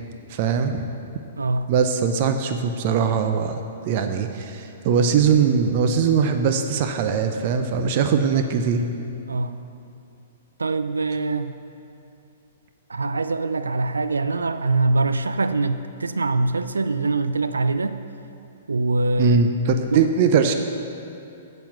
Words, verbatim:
فاهم؟ اه. بس انصحك تشوفه بصراحة. هو يعني هو سيزون هو سيزون واحد بس تسع حلقات، فاهم؟ فمش هياخد منك كتير. اه. طيب، آه، ه- عايز اقول لك على حاجه. يعني انا انا برشح لك انك تسمع المسلسل اللي انا قلت لك عليه ده. و... امم فتديني ترشيح.